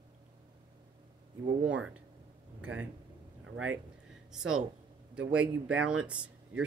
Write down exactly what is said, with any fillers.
You were warned. Okay? All right? So, the way you balance your